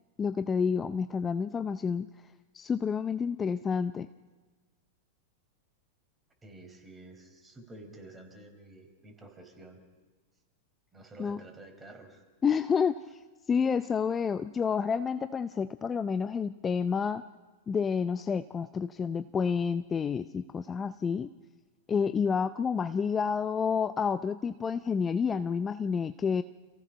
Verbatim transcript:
Lo que te digo, me estás dando información supremamente interesante. Sí, sí, es súper interesante mi, mi profesión. No solo se No. trata de carros. Sí, eso veo. Yo realmente pensé que por lo menos el tema de, no sé, construcción de puentes y cosas así, eh, iba como más ligado a otro tipo de ingeniería. No me imaginé que